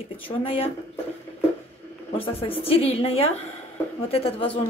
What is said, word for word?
Кипяченая, можно сказать, стерильная. Вот этот вазон